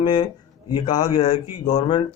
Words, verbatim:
में ये कहा गया है कि गवर्नमेंट